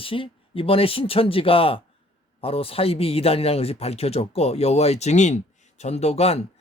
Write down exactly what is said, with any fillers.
이번에 신천지가 바로 사이비 이단이라는 것이 밝혀졌고 여호와의 증인, 전도관,